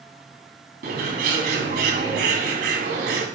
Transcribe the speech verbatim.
(no speech)